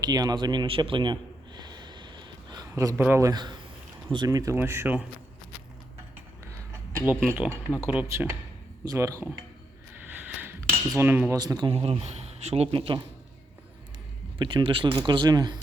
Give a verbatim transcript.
Kia на заміну щеплення. Розбирали, замітили, що лопнуто на коробці зверху. Дзвонимо власникам, говоримо, що лопнуто. Потім дійшли до корзини,